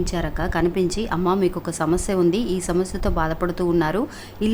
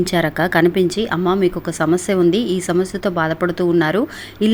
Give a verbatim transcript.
కనిపించారక్క. కనిపించి అమ్మ మీకు ఒక సమస్య ఉంది, ఈ సమస్యతో బాధపడుతూ ఉన్నారు,